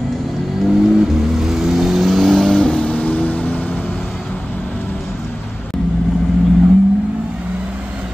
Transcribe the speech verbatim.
(no speech)